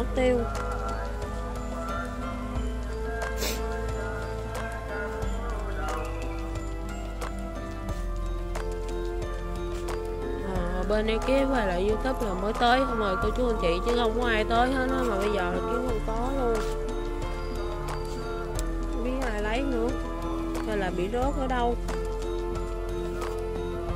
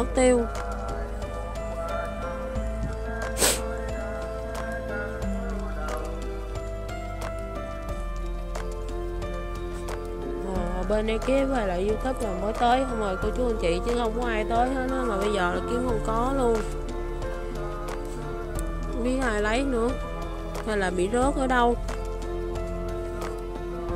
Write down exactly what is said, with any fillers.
tiêu. À, bên ekip và lại YouTube là mới tới không rồi cô chú anh chị, chứ không có ai tới hết á, mà bây giờ là kiếm không có luôn, không biết ai lấy nữa hay là bị rớt ở đâu.